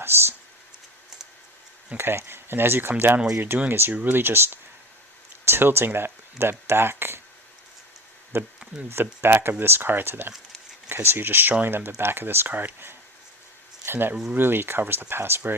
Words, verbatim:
S. Okay, and as you come down, what you're doing is you're really just tilting that that back, the the back of this card to them. Okay, so you're just showing them the back of this card, and that really covers the pass very